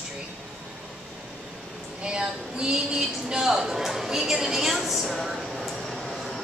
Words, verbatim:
And we need to know that when we get an answer,